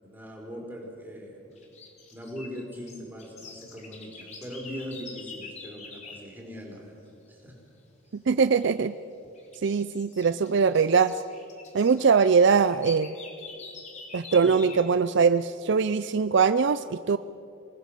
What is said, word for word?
na Walker que la Burger King más, más económica. Fueron días difíciles, pero me la pasé genial, la verdad. Sí, sí, te la súper arreglás. Hay mucha variedad eh, gastronómica en Buenos Aires. Yo viví cinco años y estuve